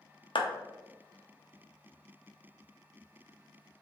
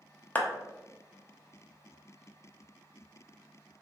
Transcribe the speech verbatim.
(no speech)